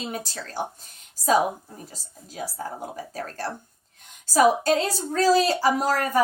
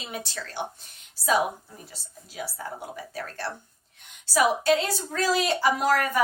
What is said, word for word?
material. So let me just adjust that a little bit. There we go. So it is really a more of a